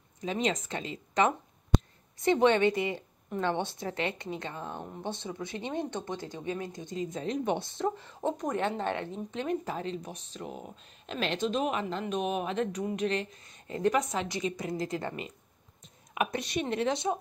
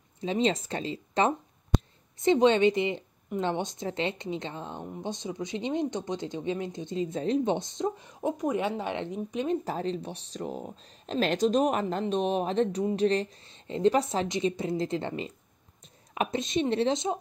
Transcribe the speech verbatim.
la mia scaletta. Se voi avete una vostra tecnica, un vostro procedimento, potete ovviamente utilizzare il vostro oppure andare ad implementare il vostro metodo andando ad aggiungere eh, dei passaggi che prendete da me. A prescindere da ciò,